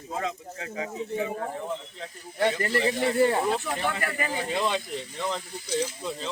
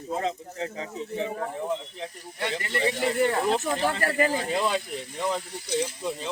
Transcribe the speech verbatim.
રૂપિયા